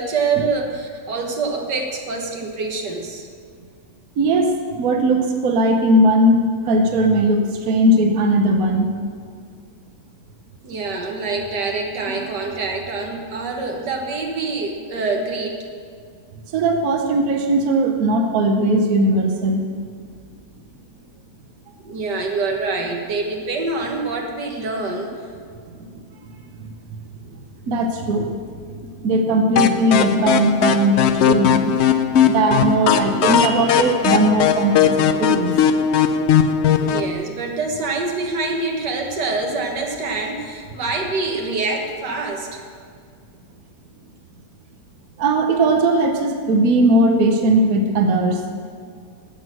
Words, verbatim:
Culture also affects first impressions. Yes, what looks polite in one culture may look strange in another one. Yeah, like direct eye contact or, or the way we uh, greet. So the first impressions are not always universal. Yeah, you are right. They depend on what we learn. That's true. They completely depend on maturity. The more I think about it, the more complex it feels. Yes, but the science behind it helps us understand why we react fast. Uh, it also helps us to be more patient with others.